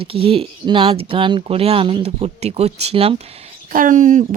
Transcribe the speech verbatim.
কি নাচ গান করে আনন্দ ফুর্তি করছিলাম, কারণ